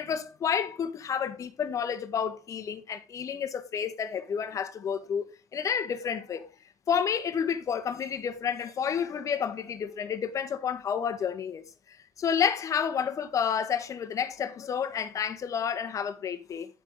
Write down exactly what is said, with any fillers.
It was quite good to have a deeper knowledge about healing, and healing is a phrase that everyone has to go through in a kind of different way. For me, it will be co- completely different, and for you, it will be a completely different. It depends upon how our journey is. So let's have a wonderful uh, session with the next episode, and thanks a lot, and have a great day.